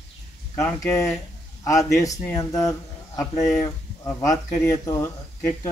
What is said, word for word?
કારણ કે આ દેશની અંદર આપણે વાત કરીએ તો ટ્રેક્ટર